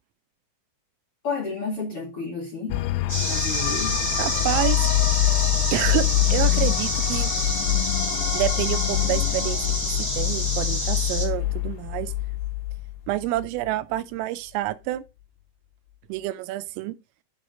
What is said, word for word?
Pô, Evelyn, foi tranquilo, assim, pra dormir? Rapaz, eu acredito que depende um pouco da experiência que se tem, com orientação e tudo mais. Mas, de modo geral, a parte mais chata, digamos assim,